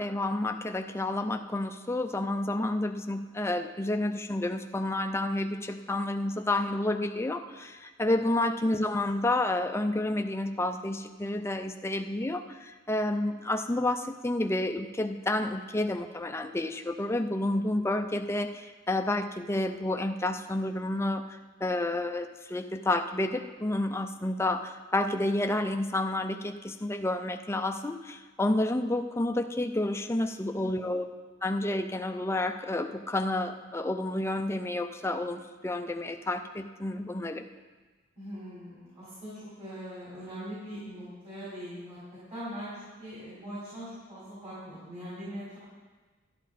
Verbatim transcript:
Ev almak ya da kiralamak konusu zaman zaman da bizim, eee, üzerine düşündüğümüz konulardan ve bütçe planlarımıza dâhil olabiliyor. Eee, ve bunlar kimi zaman da, eee, öngöremediğimiz bazı değişiklikleri de izleyebiliyor. Emm, aslında bahsettiğin gibi ülkeden ülkeye de muhtemelen değişiyordur ve bulunduğun bölgede, eee, belki de bu enflasyon durumunu, eee, sürekli takip edip bunun aslında belki de yerel insanlardaki etkisini de görmek lazım. Onların bu konudaki görüşü nasıl oluyor? Sence genel olarak, eee, bu kanı, eee, olumlu yönde mi yoksa olumsuz bir yönde mi? Takip ettin mi bunları? Hımm. Aslında çok, eee, önemli bir noktaya değindin hakikaten. Ben çünkü, eee, bu açıdan çok fazla bakmadım. Yani benim etrafımda